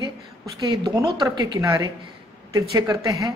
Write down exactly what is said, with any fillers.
उसके दोनों तरफ के किनारे तिरछे करते हैं